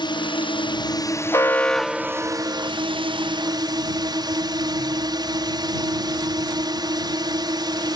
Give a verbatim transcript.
(no speech)